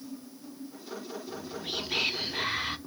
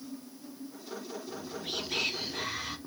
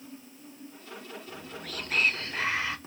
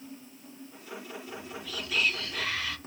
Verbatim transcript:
Remember.